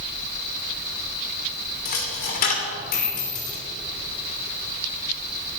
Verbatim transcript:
(no speech)